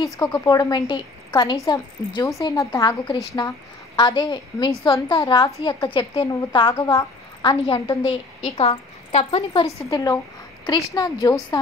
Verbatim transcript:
తీసుకోకపోవడం ఏంటి? కనీసం జ్యూస్ అయినా తాగు కృష్ణ, అదే మీ సొంత రాశి అక్క చెప్తే నువ్వు తాగవా అని అంటుంది. ఇక తప్పని పరిస్థితుల్లో కృష్ణ జ్యూస్